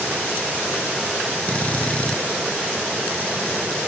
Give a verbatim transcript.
(no speech)